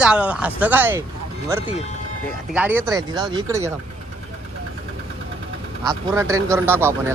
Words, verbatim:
हसतं काय वरती ती गाडी येत राहील ती जाऊ इकडे घे आत पूर्ण ट्रेन करून टाकू आपण.